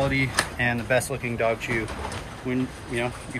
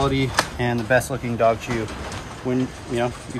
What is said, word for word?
and the best looking dog chew when, you know, you